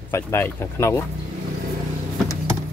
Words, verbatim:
phải đầy thằng nóng